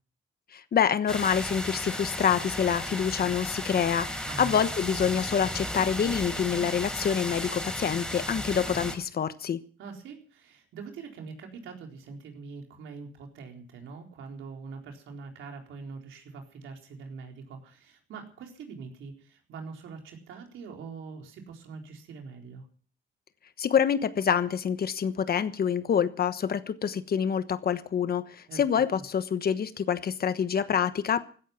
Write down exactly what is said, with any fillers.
Beh, è normale sentirsi frustrati se la fiducia non si crea. A volte bisogna solo accettare dei limiti nella relazione medico-paziente, anche dopo tanti sforzi. Ah sì? Devo dire che mi è capitato di sentirmi come impotente, no? Quando una persona cara poi non riusciva a fidarsi del medico. Ma questi limiti vanno solo accettati o si possono gestire meglio? Sicuramente è pesante sentirsi impotenti o in colpa, soprattutto se tieni molto a qualcuno. Eh Se vuoi sì. posso suggerirti qualche strategia pratica